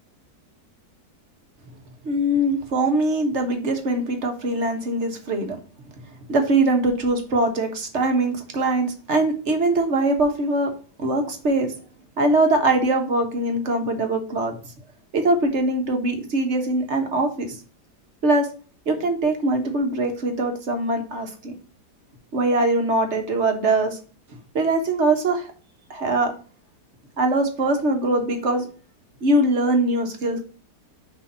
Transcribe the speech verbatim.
Mm, for me, the biggest benefit of freelancing is freedom. The freedom to choose projects, timings, clients, and even the vibe of your workspace. I love the idea of working in comfortable clothes without pretending to be serious in an office. Plus, you can take multiple breaks without someone asking, why are you not at your desk? Freelancing also ha- allows personal growth because you learn new skills